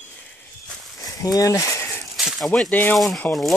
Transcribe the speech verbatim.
And I went down on a